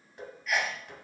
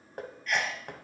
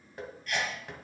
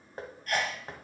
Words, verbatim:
(no speech)